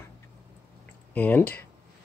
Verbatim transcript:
And